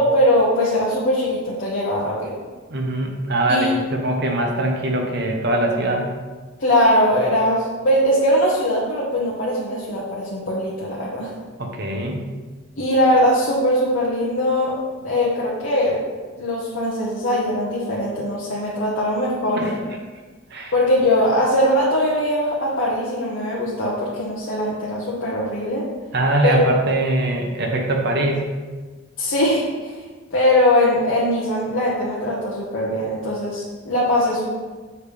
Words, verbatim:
pero pues era súper chiquito, entonces llegaba rápido. Ujú. Ah, dale, Y fue como que más tranquilo que toda la ciudad. claro, era, es que era una ciudad, pero pues no parecía una ciudad, parecía un pueblito, la verdad. Ok. Y la verdad, súper, súper lindo. Eh, creo que los franceses ahí eran diferentes, no sé, me trataron mejor. Porque yo hace rato había ido a París y no me había gustado porque, no sé, la gente era súper horrible. Ah, dale, Pero aparte, efecto París. sí, pero en, en Niza la gente me trató súper bien, entonces la pasé